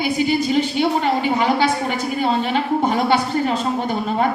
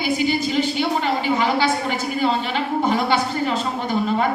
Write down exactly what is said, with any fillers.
President ছিল, সেও মোটামুটি ভালো কাজ করেছে, কিন্তু অঞ্জনা খুব ভালো কাজ করেছে, অসংখ্য ধন্যবাদ।